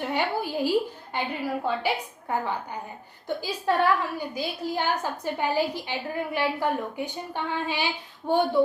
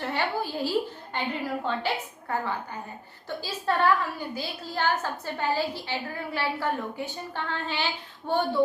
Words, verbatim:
जो है वो यही एड्रेनल कॉर्टेक्स करवाता है। तो इस तरह हमने देख लिया सबसे पहले कि एड्रेनल ग्लैंड का लोकेशन कहाँ है, वो दो